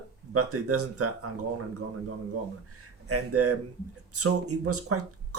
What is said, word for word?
but it doesn't uh, hang on and go on and go on and go on. And um, so it was quite